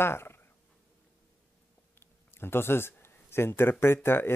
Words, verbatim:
Entonces se interpreta